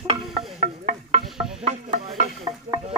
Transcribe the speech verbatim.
(no speech)